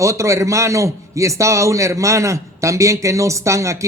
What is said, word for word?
otro hermano y estaba una hermana también que no están aquí